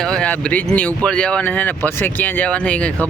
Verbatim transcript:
હવે આ બ્રિજની ઉપર જવાના છે ને પછી ક્યાં જવાના એ કંઈ ખબર